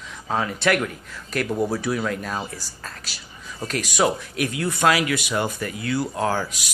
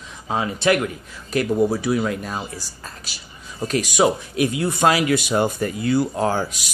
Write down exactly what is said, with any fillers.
on integrity. Okay, but what we're doing right now is action. Okay, so if you find yourself that you are